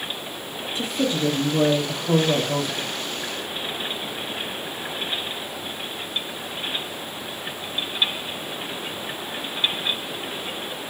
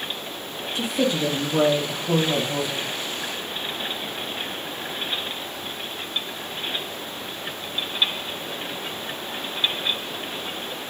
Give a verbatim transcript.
She fidgeted and worried the whole way over.